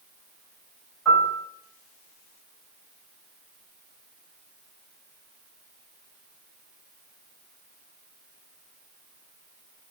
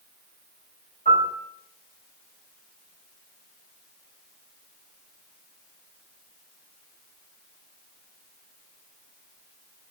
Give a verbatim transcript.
(no speech)